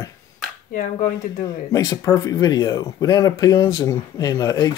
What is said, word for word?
Yeah, I'm going to do it. Makes a perfect video. Banana peelings and, and uh, egg